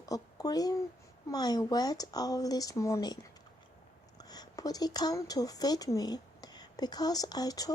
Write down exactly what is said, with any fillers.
a cream my weight out this morning, but it came to fit me because I took